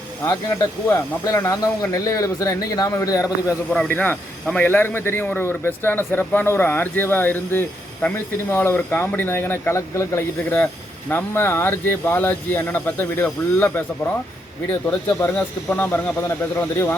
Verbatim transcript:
ஆக்கங்கட்ட கூவ மாப்பிள்ளையில நான் தான் உங்கள் நெல்லை வேலை பேசுகிறேன். இன்றைக்கி நாம வீடு யாரை பற்றி பேச போகிறோம் அப்படின்னா, நம்ம எல்லாருக்குமே தெரியும் ஒரு ஒரு பெஸ்ட்டான சிறப்பான ஒரு ஆர்ஜேவாக இருந்து தமிழ் சினிமாவில் ஒரு காமெடி நாயகனை கலக்கு கலக்கு கலக்கிட்டு இருக்கிற நம்ம ஆர்ஜே பாலாஜி அண்ணனை பற்றி வீடியோ ஃபுல்லாக பேச போகிறோம். வீடியோ தொடர்ச்சியாக பாருங்கள், ஸ்கிப் பண்ணால் பாருங்கள், அப்போ தான் நான் பேசுகிறோம் தெரியும்.